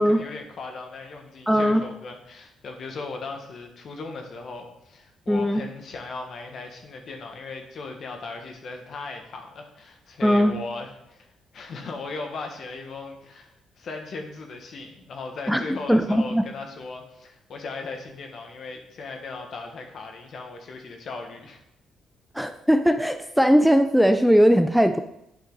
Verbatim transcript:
有点夸张，但是用尽一切手嗯段。就比如说我当时初中的时候，我嗯很想要买一台新的电脑，因为旧的电脑打游戏实在是太卡了，所以嗯我我给我爸写了一封三千字的信，然后在最后的时候跟他说，我想要一台新电脑，因为现在电脑打得太卡了，影响我休息的效率。三千字是不是有点太多？